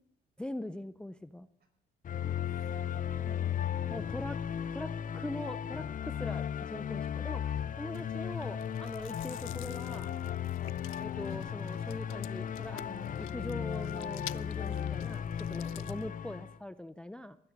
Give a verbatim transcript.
全部人工芝。もうトラ、トラックもトラックすら人工芝。でも友達のあの行ってるところは、えっとそのそういう感じ。トラあの陸上の競技場みたいなちょっとねゴムっぽいアスファルトみたいな。